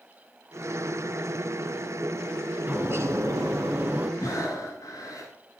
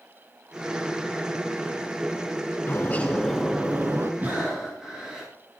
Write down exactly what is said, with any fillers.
(no speech)